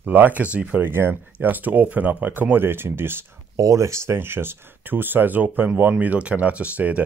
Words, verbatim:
Like a zipper again, it has to open up, accommodating this all extensions. Two sides open, one middle cannot stay there.